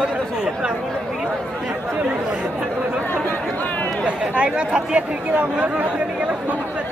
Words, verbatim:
আইবা ছাতিয়ে ঠিকই রাম